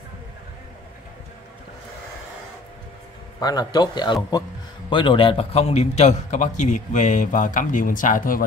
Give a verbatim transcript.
Bác nào chốt thì ở Toàn Quốc với đồ đẹp và không điểm trừ, các bác chỉ việc về và cắm điện mình xài thôi. Và